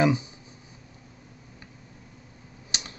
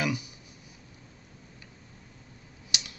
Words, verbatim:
And